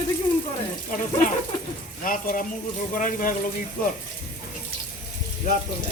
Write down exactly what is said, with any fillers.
কেমন করে যা তোরা মুখ করাই ভাগ লোক ঈদ কর যা তোর